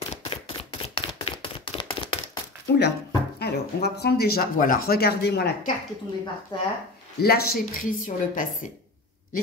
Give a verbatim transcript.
Oula, alors on va prendre déjà, voilà, regardez-moi la carte qui est tombée par terre, lâcher prise sur le passé.